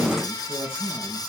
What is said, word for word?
for a time.